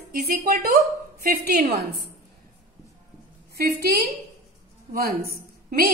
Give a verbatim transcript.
is equal to fifteen ones. fifteen ones.